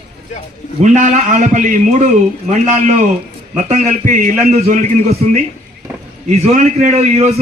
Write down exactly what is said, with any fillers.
గుండాల, ఆలపల్లి ఈ మూడు మండలాల్లో మొత్తం కలిపి ఇల్లందు జోనల్ కిందకి వస్తుంది. ఈ జోనల్ క్రీడ ఈరోజు